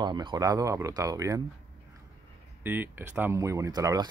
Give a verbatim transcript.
Ha mejorado, ha brotado bien y está muy bonito. La verdad es que